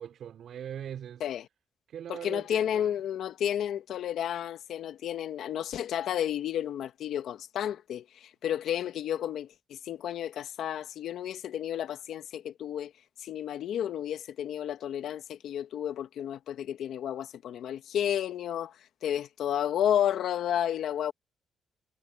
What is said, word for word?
ocho o nueve veces, Sí. que la Porque no verdad que no. tienen, no tienen tolerancia, no tienen, no se trata de vivir en un martirio constante, pero créeme que yo con veinticinco años de casada, si yo no hubiese tenido la paciencia que tuve, si mi marido no hubiese tenido la tolerancia que yo tuve, porque uno después de que tiene guagua se pone mal genio, te ves toda gorda y la guagua